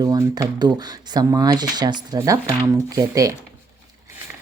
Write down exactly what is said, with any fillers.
ಇರುವಂಥದ್ದು ಸಮಾಜಶಾಸ್ತ್ರದ ಪ್ರಾಮುಖ್ಯತೆ.